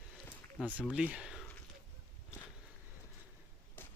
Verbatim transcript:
на землі.